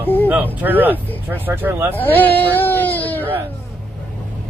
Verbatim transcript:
No, turn left. Turn, start turning left. Turn into the grass.